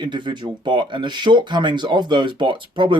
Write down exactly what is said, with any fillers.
individual bot, and the shortcomings of those bots probably